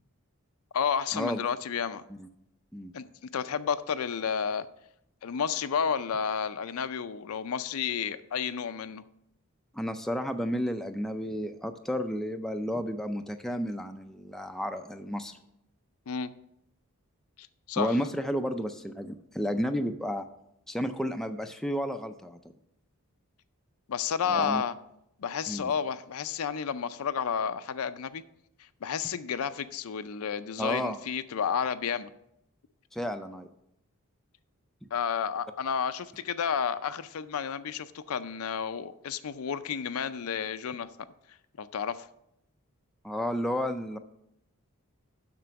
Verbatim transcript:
اه احسن من اه. دلوقتي بياما. مم. مم. انت انت بتحب اكتر ال- المصري بقى ولا الاجنبي؟ ولو مصري اي نوع منه؟ انا الصراحة بميل للاجنبي اكتر، اللي يبقى اللي هو بيبقى متكامل عن العر... المصري. امم. هو صح. المصري حلو برضو، بس الأجنبي, الأجنبي بيبقى شامل كل، ما بيبقاش فيه ولا غلطة يعتبر. بس يعني. انا بحس مم. اه بح- بحس يعني لما اتفرج على حاجه اجنبي، بحس الجرافيكس والديزاين اه، فيه بتبقى اعلى بياما. فعلا ايوه. آه، انا شفت كده اخر فيلم اجنبي شفته كان آه، اسمه Working Man لجوناثان، لو تعرفه. اه، اللي هو